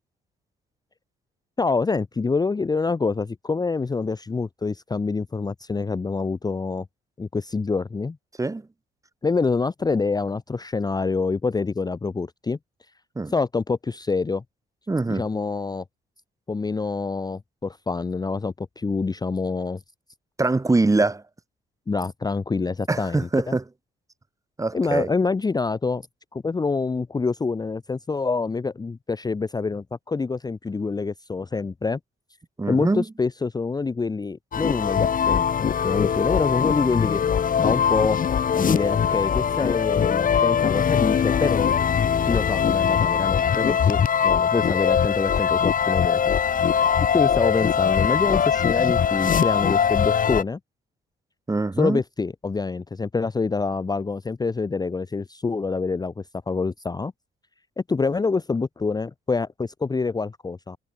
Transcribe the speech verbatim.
Ciao, senti, ti volevo chiedere una cosa, siccome mi sono piaciuti molto gli scambi di informazioni che abbiamo avuto in questi giorni, Sì? mi è venuta un'altra idea, un altro scenario ipotetico da proporti, Mm. stavolta un po' più serio, Mhm. diciamo un po' meno for fun, una cosa un po' più, diciamo, Tranquilla. bra, tranquilla, esattamente. E Ok. ma- ho immaginato, siccome sono un curiosone, nel senso mi pi- mi piacerebbe sapere un sacco di cose in più di quelle che so sempre, e molto Mhm. spesso sono uno di quelli, non un negazionistico, non lo sono, però sono uno di quelli che va un po' a dire, ok, questa è la scienza cosa dice, però chi lo sa come è andata veramente, perché non lo puoi sapere al cento per cento su alcune cose. E quindi stavo pensando, immagina questo scenario in cui creano questo bottone solo Mhm. per te, ovviamente, sempre la solita, valgono sempre le solite regole, sei il solo ad avere la- questa facoltà, e tu premendo questo bottone puoi, puoi scoprire qualcosa.